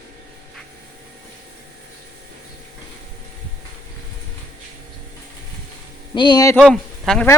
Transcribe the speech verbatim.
นี่ไงธงถังไฟฟ้า